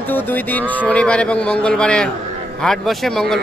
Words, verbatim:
দুই দিন শনিবার এবং মঙ্গলবারে হাট বসে। মঙ্গল